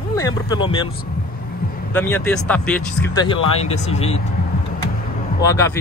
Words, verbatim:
Não lembro, pelo menos, da minha ter esse tapete escrito R-Line desse jeito. Ou H V